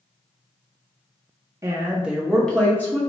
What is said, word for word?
And there were plates with